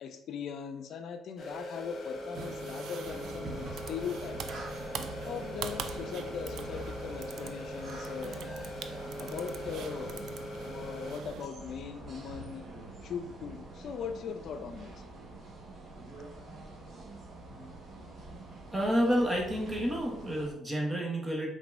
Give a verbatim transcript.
experience, and I think that have a purpose rather than some stereotypes or there are society, societal explanations uh, about uh, wha- what about men women should do. So what's your thought on this? Uh, well, I think you know uh, gender inequality